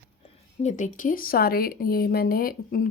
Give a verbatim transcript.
ये देखिए सारे ये मैंने